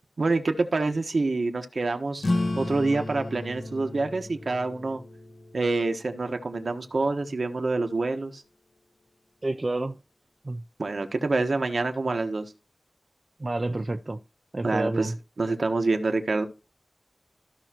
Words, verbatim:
Bueno, ¿y qué te parece si nos quedamos otro día para planear estos dos viajes y cada uno eh, se, nos recomendamos cosas y vemos lo de los vuelos? Sí, claro. Mm. Bueno, ¿qué te parece mañana como a las dos? Vale, perfecto. Ahí Vale, pues hablamos. nos estamos viendo, Ricardo.